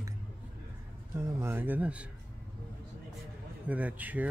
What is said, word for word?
Oh my goodness. Look at that chair.